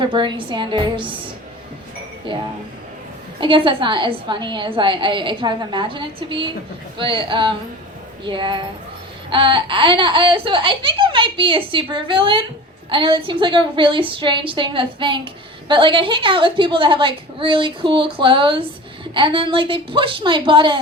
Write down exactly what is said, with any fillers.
For Bernie Sanders. Yeah. I guess that's not as funny as I, I, I kind of imagine it to be, but um, yeah. Uh, and uh, so I think I might be a supervillain. I know that seems like a really strange thing to think, but like I hang out with people that have like really cool clothes, and then like they push my buttons.